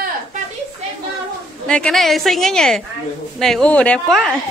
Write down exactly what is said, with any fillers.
Này cái này xinh ấy nhỉ. Này u đẹp quá.